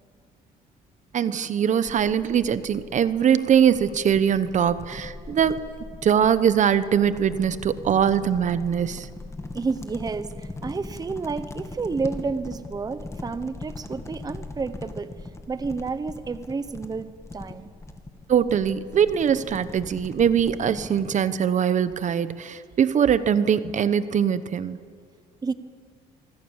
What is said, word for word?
And Shiro silently judging everything is a cherry on top. The dog is the ultimate witness to all the madness. Yes, I feel like if we lived in this world, family trips would be unpredictable but hilarious every single time. Totally. We'd need a strategy, maybe a Shinchan survival guide before attempting anything with him.